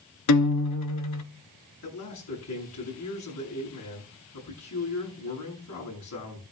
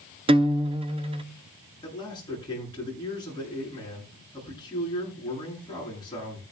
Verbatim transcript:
At last there came to the ears of the ape-man a peculiar, whirring, throbbing sound.